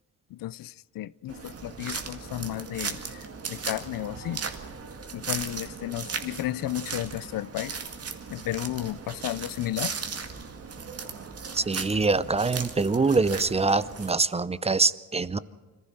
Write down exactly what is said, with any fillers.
Entonces, este, nuestros platillos constan más de, de carne o así, lo cual este, nos diferencia mucho del resto del país. ¿En Perú pasa algo similar? Sí, acá en Perú la diversidad gastronómica es enorme.